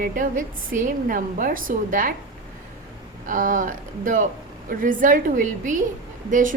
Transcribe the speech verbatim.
letter with same number so that uh, the result will be, there should